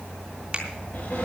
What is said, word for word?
(no speech)